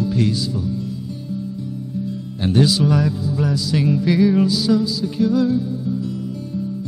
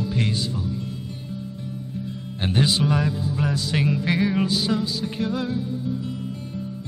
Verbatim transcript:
peaceful, and this life blessing feels so secure.